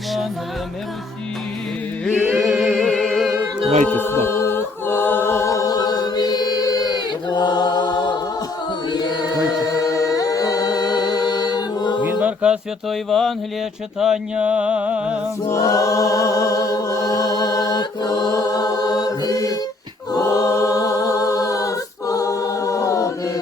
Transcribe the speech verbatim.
Давайте сюди. Від Марка Святого Євангелія читання. Слава Тобі,